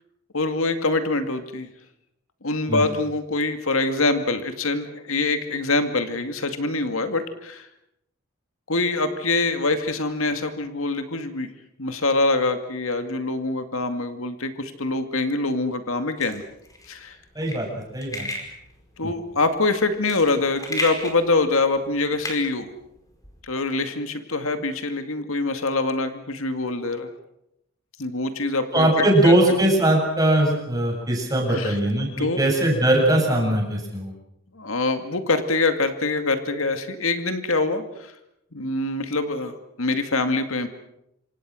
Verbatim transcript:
और वो एक कमिटमेंट होती है। उन हुँ, बातों को कोई फॉर एग्ज़ाम्पल इट्स एन ये एक एग्ज़ाम्पल है, ये सच में नहीं हुआ है बट कोई आपके वाइफ़ के सामने ऐसा कुछ बोल दे, कुछ भी, मसाला लगा के या जो लोगों का काम है, बोलते हैं कुछ तो लोग कहेंगे लोगों का काम है कहना। सही बात है, सही बात है। तो हुँ, आपको इफ़ेक्ट नहीं हो रहा था क्योंकि आपको पता होता है आप अपनी जगह सही हो। तो रिलेशनशिप तो है पीछे लेकिन कोई मसाला बना के कुछ भी बोल दे रहा है। वो चीज़ तो आपको आपके इफ़ेक्ट कर दोस्त के साथ का अ, किस्सा बताइए ना कि तो कैसे डर का सामना कैसे हुआ? अ, वो करते गया, करते गया, करते गया ऐसे ही एक दिन क्या हुआ उम, मतलब अ, मेरी फैमिली पे